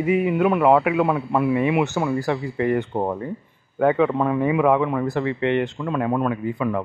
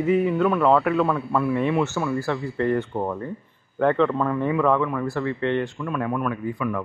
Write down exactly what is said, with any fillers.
ఇది ఇందులో మన లాటరీలో మనకు మన నేమ్ వస్తే మనం వీసా ఫీజు పే చేసుకోవాలి. లేకపోతే మన నేమ్ రాకుండా మన వీసా ఫీ పే చేసుకుంటే మన అమౌంట్ మనకి రీఫండ్ అవ్వాలి.